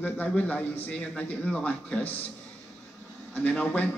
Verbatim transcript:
that they were lazy and they didn't like us. And then I went